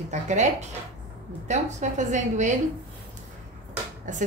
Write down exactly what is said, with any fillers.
Tá crepe, então você vai fazendo ele.